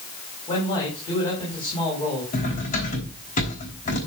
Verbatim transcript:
When light, do it up into small rolls.